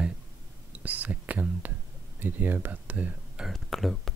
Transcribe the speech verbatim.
second video about the Earth globe.